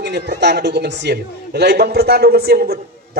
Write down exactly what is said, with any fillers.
ini pertahanan dokumen siam. Lagi ban pertahanan dokumen siam membuat